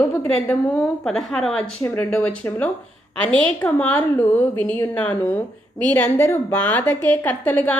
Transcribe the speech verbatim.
యోబు గ్రంథము పదహారవ అధ్యాయం రెండవ వచనంలో, అనేక మార్లు వినియున్నాను, మీరందరూ బాధకే కర్తలుగా